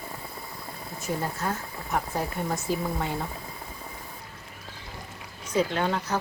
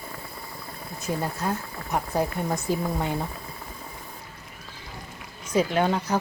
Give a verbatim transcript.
โอเคนะคะเอาผักใส่ค่อยมาซิมมึงใหม่เนาะเสร็จแล้วนะคะ